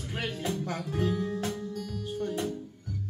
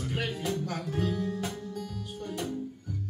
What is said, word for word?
Making my blues for you.